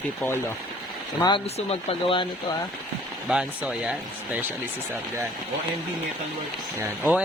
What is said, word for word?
Si Polo. Sa mga gusto magpagawa nito ha, Banso, yan. Specialist si Sir dyan. O M B Metalworks. Yan. O